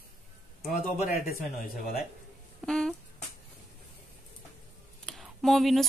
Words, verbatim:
म त over attachment भइसक्यो होला है म बिनु